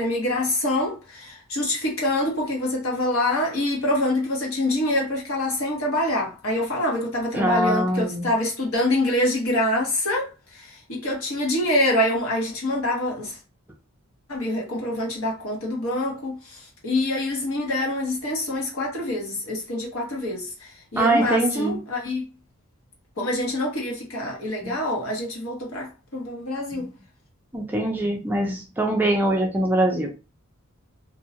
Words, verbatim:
imigração, justificando porque você estava lá e provando que você tinha dinheiro para ficar lá sem trabalhar. Aí eu falava que eu estava trabalhando, ah. porque eu estava estudando inglês de graça e que eu tinha dinheiro. Aí, eu, aí a gente mandava, sabe, comprovante da conta do banco. E aí eles me deram as extensões quatro vezes. Eu estendi quatro vezes. E ah, no máximo, aí, como a gente não queria ficar ilegal, a gente voltou para o Brasil. Entendi. Mas estão bem hoje aqui no Brasil?